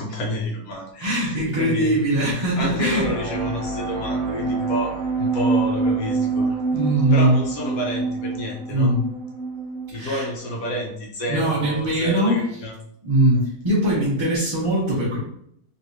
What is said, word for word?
Puttane romane. Incredibile. Anche loro ricevono queste domande, quindi un po', un po' lo capisco. Mm. Però non sono parenti per niente, no? I tuoi non sono parenti, zero. No, nemmeno. Mm. Io poi mi interesso molto per